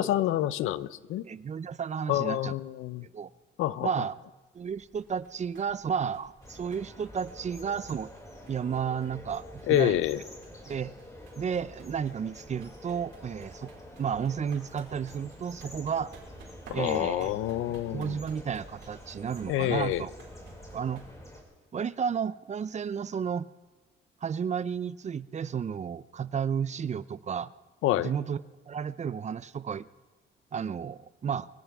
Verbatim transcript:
さんの話なんですね。行者さんの話になっちゃうんですけど、まあそういう人たちがそまあそういう人たちがその山中で、えー、で何か見つけると、えー、そまあ温泉見つかったりするとそこが湯治場みたいな形になるのかなと、えー、あの割とあの温泉のその始まりについてその語る資料とか、はい、地元でやられてるお話とかあのまあ